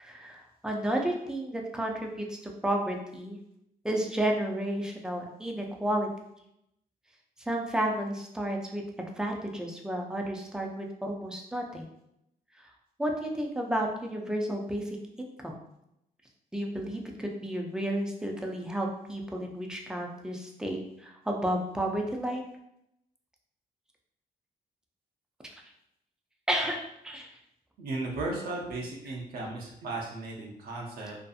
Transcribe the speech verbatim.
Another thing that contributes to poverty is generational inequality. Some families start with advantages while others start with almost nothing. What do you think about universal basic income? Do you believe it could be realistically help people in rich countries stay above poverty line? Universal basic income is a fascinating concept